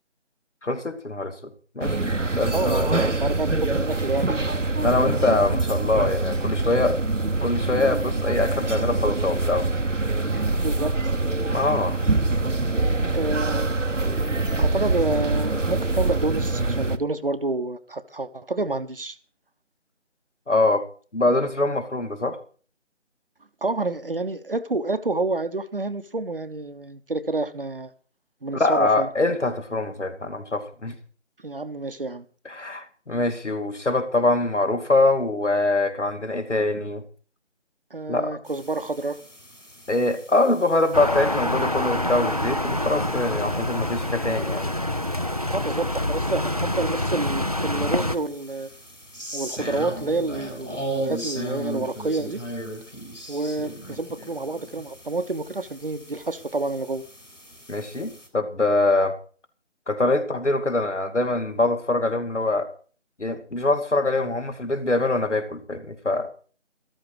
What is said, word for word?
خلصت؟ يا نهار أسود! ماشي، ده أنت آه، يعني أنت عارف بقى بتاخد منك الوقت. أنا وأنت ما شاء الله يعني كل شوية كل شوية بُص أي أكلة بنعملها صلصة وبتاع. بالضبط. آه. آآ أعتقد ممكن تعمل بقدونس عشان البقدونس برضه أعت أعتقد ما عنديش. آه، بقدونس اللي هو المفروم ده صح؟ آه، ما أنا يعني هاته هاته هو عادي وإحنا هنفرمه يعني كده، كده إحنا بنتصرّف يعني. لأ، أنت هتفرمه ساعتها أنا مش هافرم. يا عم ماشي يا عم. ماشي، والشبت طبعًا معروفة، وكان عندنا إيه تاني؟ آآ لأ، كزبرة خضرا. آآ آه، البهارات بقى بتاعتنا وجو ده كله وبتاع والزيت وخلاص كده يعني أعتقد ما فيش حاجة تاني يعني. آه بالضبط، إحنا بس هنحضّر بس ال الرز وال والخضروات اللي هي ال الحاجات اللي هي الورقية دي، ونضبّط كلّه مع بعض كده مع الطماطم وكده عشان إيه، دي الحشوة طبعًا اللي جوّه. ماشي، طب كطريقة تحضيره كده أنا دايمًا باقعد أتفرّج عليهم اللي هو يعني مش باقعد أتفرّج عليهم، هُم في البيت بيعملوا وأنا باكل فاهمني؟ ف